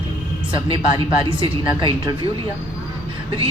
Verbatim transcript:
सबने बारी बारी से रीना का इंटरव्यू लिया।